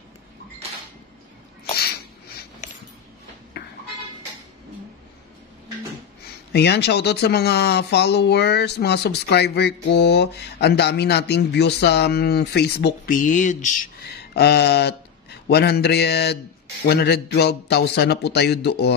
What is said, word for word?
Ayan, shoutout sa mga followers, mga subscriber ko. Ang dami nating views sa um, Facebook page. At uh, one hundred, one hundred twelve thousand na po tayo doon.